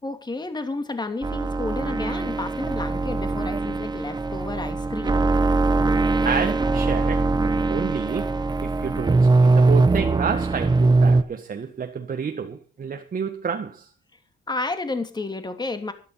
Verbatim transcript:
Okay, the room suddenly feels colder again. Pass me the blanket before I freeze like leftover ice cream. And share it only if you don't steal the whole thing. Last time you wrapped yourself like a burrito and left me with crumbs. I didn't steal it, okay? It might.